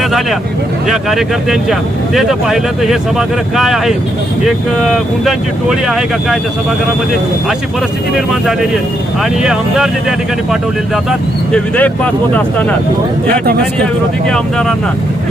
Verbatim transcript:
झाल्या ज्या कार्यकर्त्यांच्या ते जर पाहिलं तर हे सभागृह काय आहे, एक गुंडांची टोळी आहे का काय त्या सभागृहामध्ये, अशी परिस्थिती निर्माण झालेली आहे। आणि हे आमदार जे त्या ठिकाणी पाठवलेले जातात ते विधेयक पास होत असताना या ठिकाणी या विरोधी आमदारांना